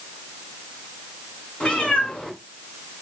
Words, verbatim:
(no speech)